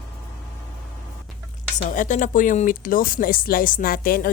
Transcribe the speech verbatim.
So, ito na po yung meatloaf na slice natin.